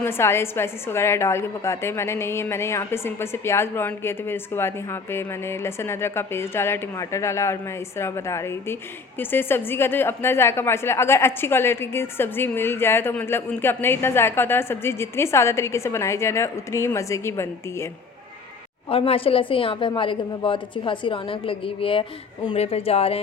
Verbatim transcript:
मसाले स्पाइसेस वगैरह डाल के पकाते हैं, मैंने नहीं है। मैंने यहाँ पे सिंपल से प्याज ब्राउन किए थे, फिर इसके बाद यहाँ पे मैंने लहसुन अदरक का पेस्ट डाला, टमाटर डाला और मैं इस तरह बना रही थी कि उससे सब्ज़ी का तो अपना जायका माशाल्लाह, अगर अच्छी क्वालिटी की सब्ज़ी मिल जाए तो मतलब उनके अपना इतना जायका होता है। सब्ज़ी जितनी सादा तरीके से बनाई जाए ना उतनी ही मज़े की बनती है। और माशाल्लाह से यहाँ पे हमारे घर में बहुत अच्छी खासी रौनक लगी हुई है। उम्रे पे जा रहे हैं